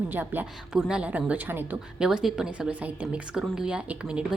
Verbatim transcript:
म्हणजे आपल्या पुरणाला रंग छान येतो. व्यवस्थितपणे सगळं साहित्य मिक्स करून घेऊया. एक मिनिटभर